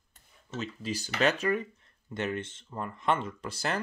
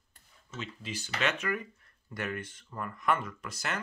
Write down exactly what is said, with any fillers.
with this battery there is one hundred percent